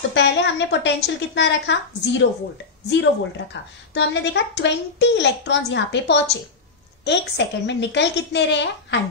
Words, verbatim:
तो पहले हमने पोटेंशियल कितना रखा, जीरो वोल्ट, जीरो वोल्ट रखा, तो हमने देखा ट्वेंटी इलेक्ट्रॉन्स यहाँ पे पहुंचे, एक सेकेंड में निकल कितने रहे हैं, हंड्रेड।